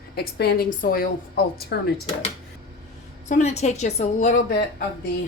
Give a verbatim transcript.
expanding soil alternative. So I'm going to take just a little bit of the